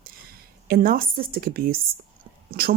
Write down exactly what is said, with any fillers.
In narcissistic abuse, trauma